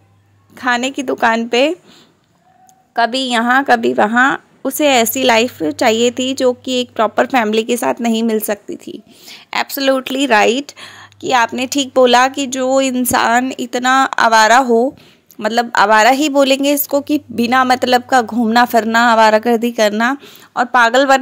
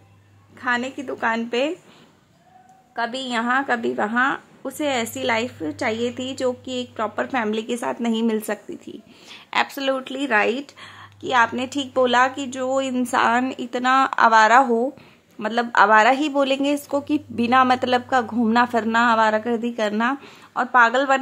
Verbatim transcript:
खाने की दुकान पे कभी यहाँ कभी वहाँ, उसे ऐसी लाइफ चाहिए थी जो कि एक प्रॉपर फैमिली के साथ नहीं मिल सकती थी। एब्सोल्युटली राइट कि आपने ठीक बोला कि जो इंसान इतना आवारा हो, मतलब आवारा ही बोलेंगे इसको कि बिना मतलब का घूमना फिरना, आवारागर्दी करना और पागल बन